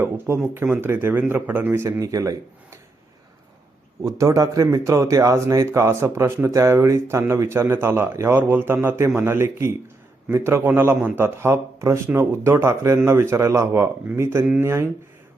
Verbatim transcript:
उपमुख्यमंत्री देवेंद्र फडणवीस यांनी केलाय। उद्धव ठाकरे मित्र होते आज नाहीत का असा प्रश्न त्यावेळी त्यांना विचारण्यात आला। यावर बोलताना ते म्हणाले की मित्र कोणाला म्हणतात हा प्रश्न उद्धव ठाकरे यांना विचारायला हवा। मी त्यांनी